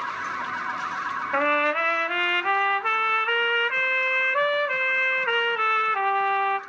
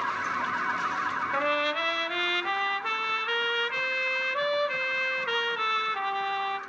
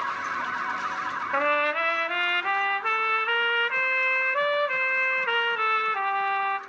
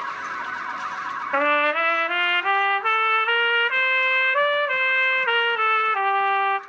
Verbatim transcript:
(no speech)